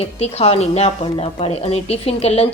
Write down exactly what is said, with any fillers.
વ્યક્તિ ખાવાની ના પણ ના પાડે અને ટિફિન કે લંચ